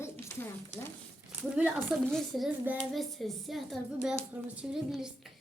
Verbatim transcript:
İki taraflı. Bunu böyle asabilirsiniz. Beyaz ve siyah tarafı beyaz tarafı çevirebilirsiniz.